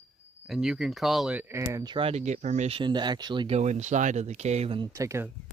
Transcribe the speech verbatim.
and you can call it and try to get permission to actually go inside of the cave and take a